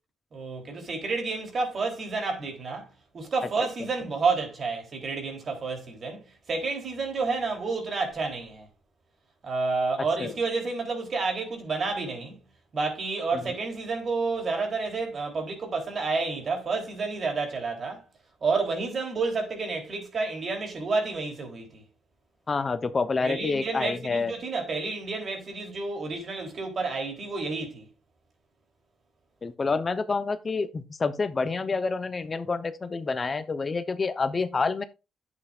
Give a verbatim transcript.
Okay, तो sacred games का first season आप देखना, उसका फर्स्ट सीजन बहुत अच्छा है। सेक्रेड गेम्स का फर्स्ट सीजन, सेकंड सीजन जो है ना वो उतना अच्छा नहीं है। आ, अच्छा। और इसकी वजह से मतलब उसके आगे कुछ बना भी नहीं बाकी। और सेकंड सीजन को ज्यादातर ऐसे पब्लिक को पसंद आया ही नहीं था, फर्स्ट सीजन ही ज्यादा चला था। और वहीं से हम बोल सकते कि नेटफ्लिक्स का इंडिया में शुरुआत ही वहीं से हुई थी। हाँ हाँ, जो पॉपुलैरिटी एक आई है जो थी ना, पहली इंडियन वेब सीरीज जो ओरिजिनल उसके ऊपर आई थी वो यही थी। बिल्कुल, और मैं तो कहूंगा कि सबसे बढ़िया भी अगर उन्होंने इंडियन कॉन्टेक्स्ट में कुछ बनाया है तो वही है, क्योंकि अभी हाल में